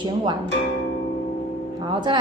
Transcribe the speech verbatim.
弦完。好，再来。